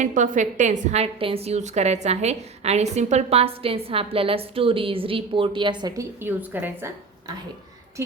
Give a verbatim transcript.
Perfect tense हा tense use करायचा आहे आणि सिंपल पास्ट टेन्स हा आपल्याला स्टोरीज, रिपोर्ट यासाठी यूज करायचा आहे.